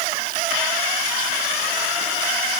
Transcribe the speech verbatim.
(no speech)